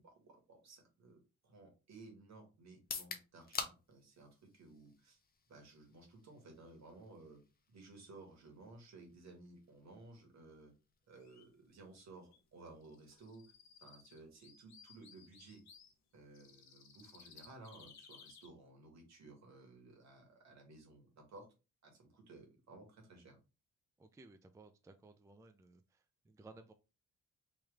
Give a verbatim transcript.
waouh, waouh, waouh, ça me prend énormément d'argent. C'est un truc où bah, je mange tout le temps en fait. Hein, vraiment, euh, dès que je sors, je mange. Je suis avec des amis, on mange. Euh, euh, viens, on sort, on va au resto. Enfin, c'est tout, tout le, le budget euh, bouffe en général, hein, que ce soit restaurant, nourriture, euh, à, à la maison, n'importe. Ah, ça me coûte euh, vraiment très très cher. OK, oui, tu apportes tu accordes vraiment une une grande importance